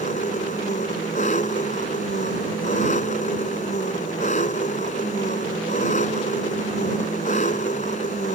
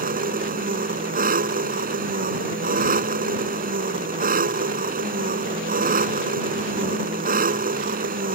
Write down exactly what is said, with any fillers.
(no speech)